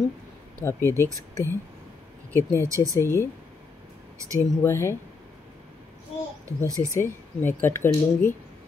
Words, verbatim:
तो आप ये देख सकते हैं कि कितने अच्छे से ये स्टीम हुआ है। तो बस इसे मैं कट कर लूँगी।